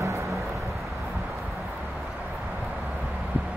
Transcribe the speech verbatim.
(no speech)